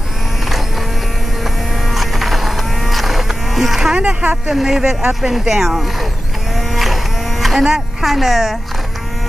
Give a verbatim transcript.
You kind of have to move it up and down. And that kind of